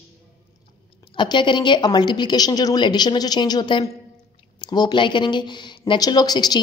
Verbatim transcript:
अब क्या करेंगे, अब मल्टीप्लिकेशन जो रूल एडिशन में जो चेंज होता है वो अप्लाई करेंगे। Natural log sixteen